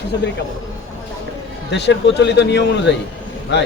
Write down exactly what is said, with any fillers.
দেশের প্রচলিত নিয়ম অনুযায়ী ভাই